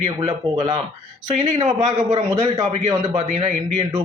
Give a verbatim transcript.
வீடியோக்குள்ளே போகலாம். ஸோ இன்றைக்கி நம்ம பார்க்க போகிற முதல் டாப்பிக்கே வந்து பார்த்தீங்கன்னா இந்தியன் டூ